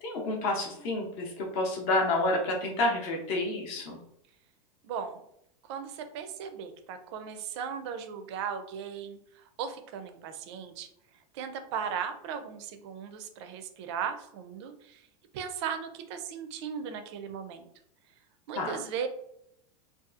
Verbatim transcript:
Tem algum passo simples que eu posso dar na hora para tentar reverter isso? Bom, quando você perceber que está começando a julgar alguém ou ficando impaciente, tenta parar por alguns segundos para respirar fundo e pensar no que está sentindo naquele momento. Muitas Tá. vezes